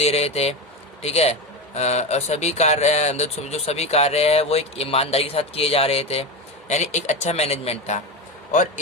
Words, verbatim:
दे रहे थे, ठीक है। आ, सभी कार्य जो सभी कार्य है वो एक ईमानदारी के साथ किए जा रहे थे, यानी एक अच्छा मैनेजमेंट था। और